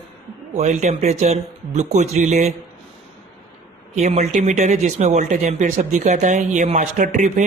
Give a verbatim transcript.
Oil temperature, glucose relay. ये multimeter है जिसमें वोल्टेज एम्पियर सब दिखाता है। ये मास्टर ट्रिप है।